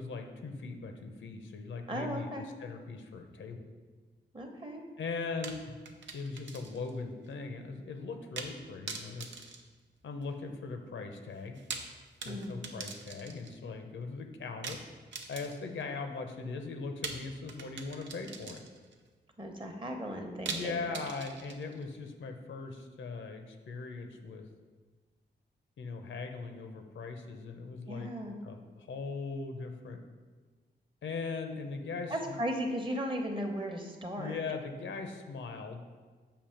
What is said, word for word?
was like two feet by two feet, so you like Oh, maybe a okay. centerpiece for a table. Okay. And it was just a woven thing. It, was, it looked really pretty. I'm looking for the price tag. There's no price tag, and so I go to the counter. I ask the guy how much it is. He looks at me and says, "What do you want to pay for it?" It's a haggling thing. Yeah, and it was just my first uh, experience with, you know, haggling over prices, and it was like Yeah. a whole different. And and the guy, That's crazy because you don't even know where to start. yeah, the guy smiled,